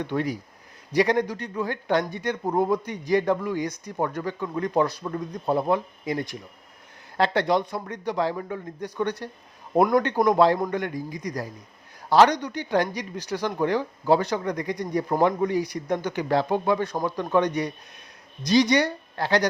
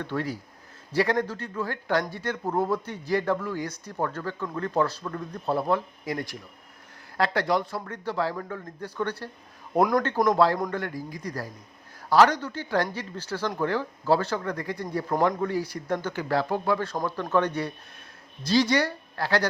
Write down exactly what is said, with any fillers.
তৈরি, যেখানে দুটি গ্রহের ট্রানজিটের পূর্ববর্তী জে ডাব্লিউ এস টি পর্যবেক্ষণগুলি পরস্পর বিরোধী ফলাফল এনেছিল। একটা জল সমৃদ্ধ বায়ুমণ্ডল নির্দেশ করেছে, অন্যটি কোনো বায়ুমণ্ডলের ইঙ্গিতই দেয়নি। আরও দুটি ট্রানজিট বিশ্লেষণ করেও গবেষকরা দেখেছেন যে প্রমাণগুলি এই সিদ্ধান্তকে ব্যাপকভাবে সমর্থন করে যে জি জে এক হাজার